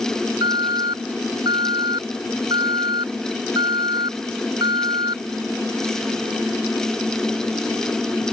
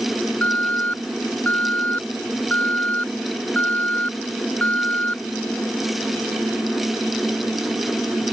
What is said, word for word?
(no speech)